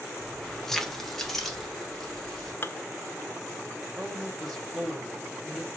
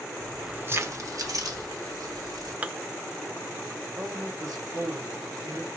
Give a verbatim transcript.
How about this phone?